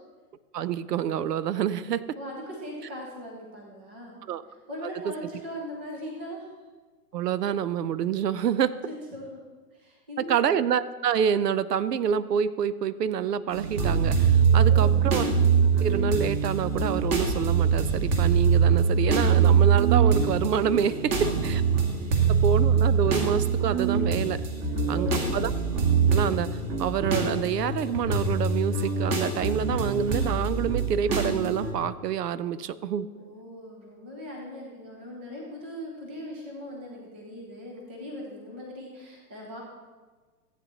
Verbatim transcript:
வாங்கிக்குவாங்க அவ்வளோதானே. ஓ! அதுக்கும் சேர்த்து காசு வாங்கிப்பாங்களா? ஆ ஒரு வேள அதுக்கும் சேர்த்து தொலைஞ்சிட்டோம் அந்த மாதிரினா? அவ்வளோதான் நம்ம முடிஞ்சோம். அச்சச்சோ! இந்த இது கடை என்ன ஆச்சுன்னா, என்னோட தம்பிங்கலாம் போய் போய் போய் போய் நல்லா பழகிட்டாங்க. அதுக்கப்புறம் வந்து ஒரு நாள் லேட் ஆனா கூட அவர் ஒண்ணும் சொல்ல மாட்டாரு. சரிப்பா நீங்க தானே சரி. ஏன்னா நம்மனால தான் அவருக்கு வருமானமே. போனோம்னா அந்த ஒரு மாசத்துக்கும் அதுதான் வேலை. அங்க அப்பதான் ஆனா அந்த அவரோட அந்த ஏ.ஆர். ரஹ்மான் அவர்களோட மியூசிக் அந்த டைம்ல தான் வந்து நாங்களுமே திரைப்படங்கள் எல்லாம் பார்க்கவே ஆரம்பிச்சோம். ஓ! ரொம்பவே அருமையா இருக்குங்க. ஆனா நெறைய புது புதிய விஷயமும் வந்து எனக்கு தெரியுது. எனக்கு தெரிய வருது. இந்த மாதிரி அ வா